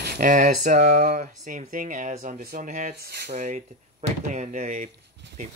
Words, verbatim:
Uh, so, same thing as on this underhead, sprayed quickly on the paper.